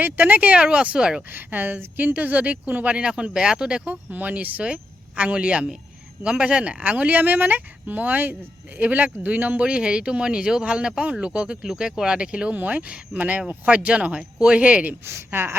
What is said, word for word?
তেনেকৈ আৰু আছোঁ আৰু কিন্তু যদি কোনোবা দিনাখন বেয়াটো দেখোঁ মই নিশ্চয় আঙুলি আমি গম পাইছে নাই আঙুলি আমি মানে মই এইবিলাক দুই নম্বৰী হেৰিটো মই নিজেও ভাল নাপাওঁ লোকক লোকে কৰা দেখিলেও মই মানে সহ্য নহয় কৈহে এৰিম